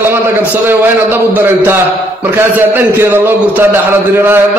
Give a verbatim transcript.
lama qabsaday waa in dab u darantaa markaas dhankeeda loo gurtaa dhaxla diriiraa